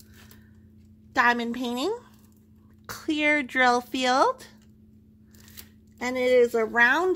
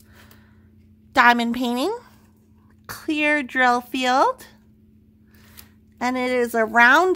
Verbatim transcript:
diamond painting, clear drill field, and it is a round